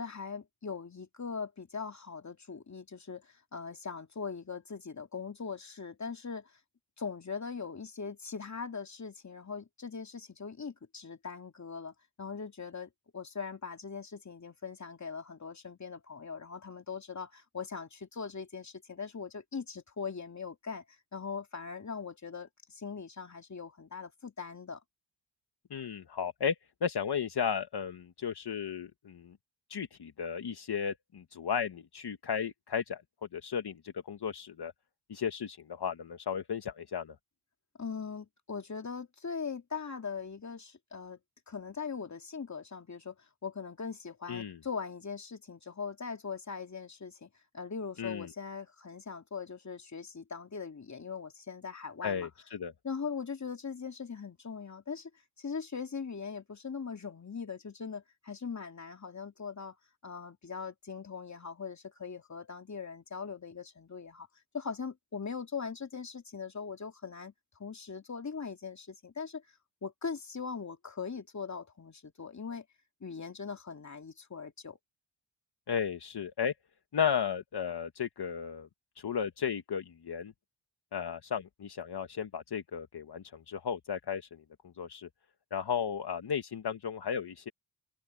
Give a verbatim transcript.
还有一个比较好的主意，就是呃想做一个自己的工作室，但是总觉得有一些其他的事情，然后这件事情就一直耽搁了，然后就觉得我虽然把这件事情已经分享给了很多身边的朋友，然后他们都知道我想去做这件事情，但是我就一直拖延没有干，然后反而让我觉得心理上还是有很大的负担的。嗯，好，哎，那想问一下，嗯，就是嗯，具体的一些嗯阻碍你去开开展或者设立你这个工作室的一些事情的话，能不能稍微分享一下呢？嗯，我觉得最大的一个是呃，可能在于我的性格上，比如说我可能更喜欢嗯做完一件事情之后再做下一件事情。呃，例如说我嗯，现在很想做的就是学习当地的语言，因为我现在在海外哎，嘛，是的，然后我就觉得这件事情很重要，但是其实学习语言也不是那么容易的，就真的还是蛮难，好像做到呃比较精通也好，或者是可以和当地人交流的一个程度也好，就好像我没有做完这件事情的时候，我就很难同时做另外一件事情。但是我更希望我可以做到同时做，因为语言真的很难一蹴而就。哎，是，哎，那呃，这个除了这个语言呃上，你想要先把这个给完成之后，再开始你的工作室，然后啊、内心当中还有一些。